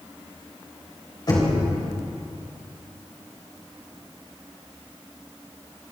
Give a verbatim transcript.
(no speech)